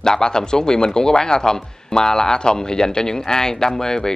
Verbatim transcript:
đạp Atom xuống, vì mình cũng có bán Atom, mà là Atom thì dành cho những ai đam mê về